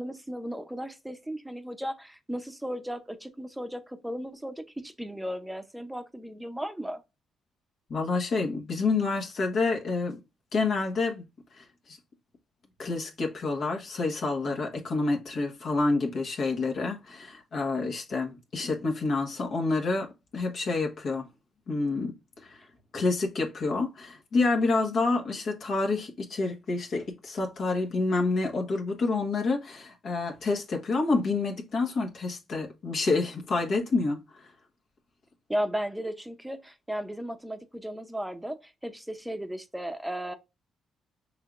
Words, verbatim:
sınavına o kadar stresliyim ki hani hoca nasıl soracak, açık mı soracak, kapalı mı soracak hiç bilmiyorum yani. Senin bu hakta bilgin var mı? Valla şey, bizim üniversitede e, genelde klasik yapıyorlar sayısalları, ekonometri falan gibi şeyleri, e, işte işletme finansı onları hep şey yapıyor. Hmm, klasik yapıyor. Diğer biraz daha işte tarih içerikli işte iktisat tarihi bilmem ne odur budur onları e, test yapıyor ama bilmedikten sonra test de bir şey fayda etmiyor. Ya bence de çünkü yani bizim matematik hocamız vardı. Hep işte şey dedi işte